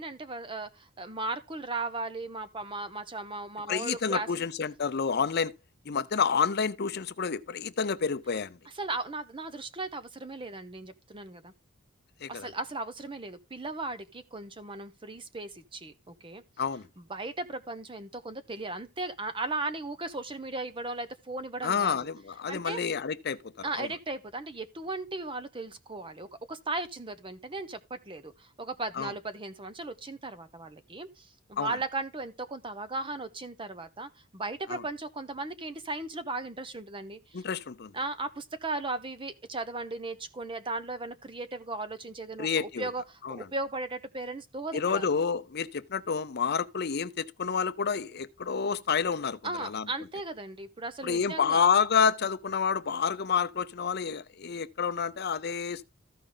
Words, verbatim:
అంటే వ ఆహ్, మార్కులు రావాలి. మా ప మా మా చ మా మా వోడు విపరీతంగా క్లాస్ ట్యూషన్ సెంటర్‌లు, ఆన్‌లైన్ ఈ మధ్యన ఆన్‌లైన్ ట్యూషన్స్ కూడా విపరీతంగా పెరిగిపోయాయండి. అసలు ఆహ్, నా నా దృష్టిలో అయితే అవసరమే లేదండి. నేను చెప్తున్నాను గదా! అదే అసలు కదండీ. అసలు అవసరమే లేదు. పిల్లవాడికి కొంచెం మనం ఫ్రీ స్పేస్ ఇచ్చి, ఓకే. అవును. బయట ప్రపంచం ఎంతో కొంత తెలియాలి. అంతే అ అలా అని ఊకే సోషల్ మీడియా ఇవ్వడం, లేకపోతే ఫోన్ ఇవ్వడం ఆ! గాదు. అది అది అంటే మళ్ళీ అడిక్ట్ అయిపోతారు. ఆ! అవును. అడిక్ట్ అయిపోతా. అంటే ఎటువంటివి వాళ్ళు తెలుసుకోవాలి. ఒక ఒక స్థాయి వచ్చిన తర్వాత వెంటనే అని చెప్పట్లేదు. ఒక అవును. పద్నాలుగు, పదిహేను సంవత్సరాలు వచ్చిన తర్వాత వాళ్ళకి, అవునండి. వాళ్ళకంటూ ఎంతో కొంత అవగాహన వచ్చిన తర్వాత, బయట అవును. ప్రపంచం కొంతమందికేంటి సైన్స్‌లో బాగా ఇంట్రెస్ట్ ఉంటదండి. ఇంట్రెస్ట్ ఉంటుంది. ఆ! ఆ పుస్తకాలు అవి ఇవి చదవండి, నేర్చుకోండి. దాంట్లో ఏమైనా క్రియేటివ్‌గా ఆలోచించి ఏదైనా ఉప ఉపయోగ క్రియేటివ్‌గా. అవునండి. ఉపయోగపడేటట్టు పేరెంట్స్ ఈరోజు దోహదపడాలి. మీరు చెప్పినట్టు మార్కులు ఏం తెచ్చుకున్న వాళ్ళు కూడా ఎక్కడో స్థాయిలో ఉన్నారు ఆ! కొందరు అలా అనుకుంటే. అంతే గదండీ! ఇప్పుడసలు ఇప్పుడు ఏం నిజంగా బాగా చదువుకున్నవాడు బాగా మార్కులొచ్చిన వాళ్ళు ఎ ఎక్కడ ఉన్నారంటే అదే